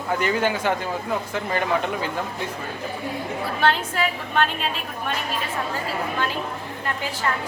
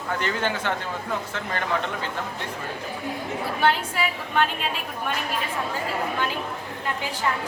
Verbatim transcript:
అది ఏ విధంగా సాధ్యమవుతుందో ఒకసారి మేడం మాటల్లో విందాం. ప్లీజ్ మేడం చెప్పండి. Good morning sir. Good morning అండి. గుడ్ మార్నింగ్ లీడర్స్ అందరికీ గుడ్ మార్నింగ్. నా పేరు శాంతి